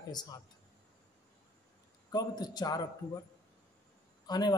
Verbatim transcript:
के साथ। कब? तो चार अक्टूबर आने वाले